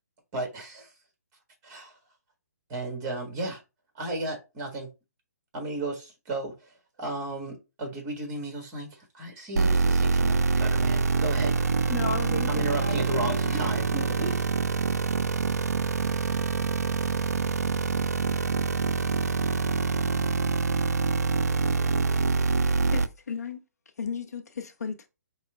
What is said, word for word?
but, and, um, yeah, I got nothing. Amigos, go. Um, oh, did we do the Amigos link? I see. Go ahead. No, I'm, I'm interrupting at the wrong time. Tonight, can you do this one?